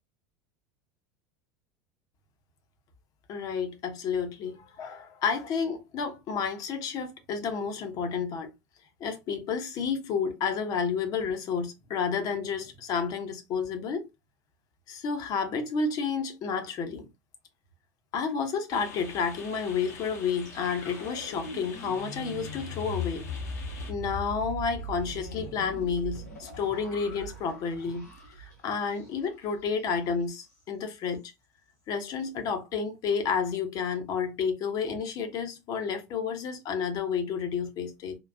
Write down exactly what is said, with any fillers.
Right, absolutely. I think the mindset shift is the most important part. If people see food as a valuable resource rather than just something disposable, so habits will change naturally. I have also started tracking my waste for a week and it was shocking how much I used to throw away. Now I consciously plan meals, store ingredients properly, and even rotate items in the fridge. Restaurants adopting pay as you can or takeaway initiatives for leftovers is another way to reduce wastage.